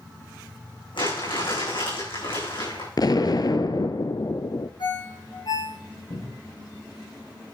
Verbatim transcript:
(no speech)